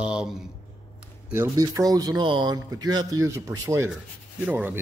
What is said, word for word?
Um, it'll be frozen on, but you have to use a persuader. You know what I mean.